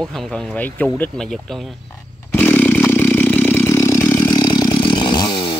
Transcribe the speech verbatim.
Không còn phải chu đít mà giật đâu nha.